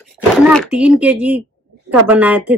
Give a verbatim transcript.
कितना तीन केजी का बनाए थे।